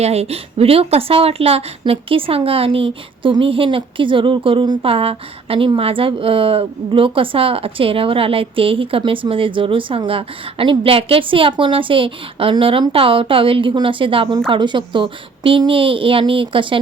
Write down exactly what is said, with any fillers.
आहे. व्हिडिओ कसा वाटला नक्की सांगा आणि तुम्ही हे नक्की जरूर करून पहा आणि माझा ग्लो कसा चेहऱ्यावर आला आहे तेही कमेंट्समध्ये जरूर सांगा. आणि ब्लॅकेट्सही आपण असे नरम टॉ टॉवेल घेऊन असे दाबून काढू शकतो. पिन आणि कशाने